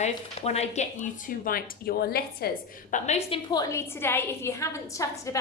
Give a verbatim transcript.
when I get you to write your letters. But most importantly today, if you haven't chatted about